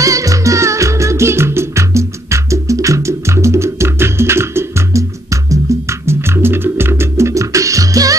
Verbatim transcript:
(no speech)